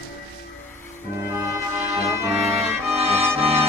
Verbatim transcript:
(no speech)